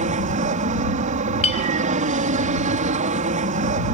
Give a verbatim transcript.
(no speech)